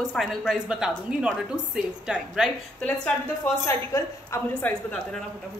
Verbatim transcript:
Final price बता दूंगी in order to save time, right. तो let's start with the first article. आप मुझे साइज बताते रहना फटाफट